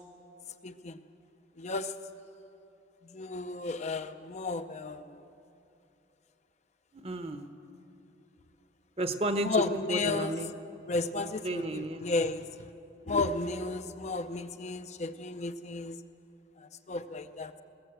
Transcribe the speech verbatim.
speaking. You just do uh, more of um, Responding to more of calls and mails, responses to people. explaining. Yes, more of mails, more of meetings, scheduling meetings, and stuff like that.